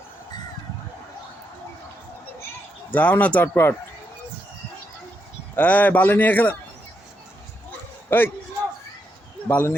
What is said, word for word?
যাও না চটপট। এই বালি নিয়ে খেলে, এই বালি